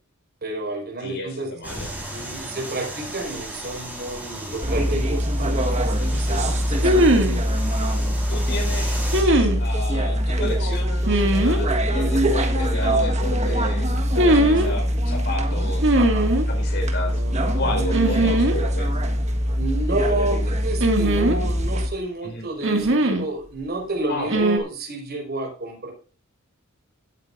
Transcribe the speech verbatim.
Pero al final Sí, de eso es cuentas, lo malo. se practican y son muy Tú tienes Hmm. ah, ¿qué colección Hmm. general de Hmm. zapatos, Hmm. camisetas o algo? Ujú. No, crees que no, Ujú. no soy mucho de eso, Ujú. digo, no te lo niego, Ujú. sí llego a comprar